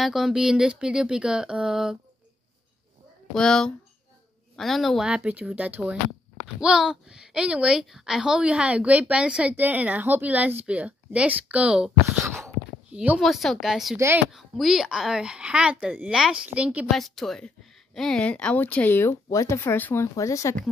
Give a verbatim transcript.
not gonna be in this video because uh well I don't know what happened to that toy. Well, anyway, I hope you had a great Valentine's Day and I hope you liked this video. Let's go. Yo, what's up guys? Today we are have the last Linkin Park toy. And I will tell you what the first one, what the second one.